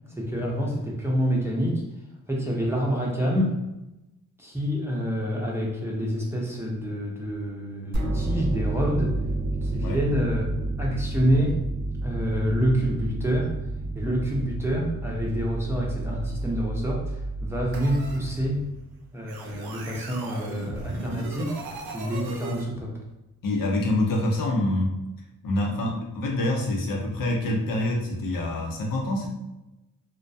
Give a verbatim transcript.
C'est qu'avant, c'était purement mécanique. En fait, il y avait l'arbre à cames qui, euh, avec des espèces de, de, de tiges, des rods, qui viennent euh, actionner euh, le culbuteur. Et le culbuteur, avec des ressorts, et cetera, un système de ressorts, va venir pousser euh, de façon euh, alternative les différentes soupapes. Et avec un moteur comme ça, on, on a. Enfin, en fait, d'ailleurs, c'est à peu près à quelle période? C'était il y a cinquante ans, ça?